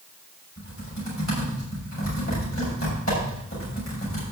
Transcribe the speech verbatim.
(no speech)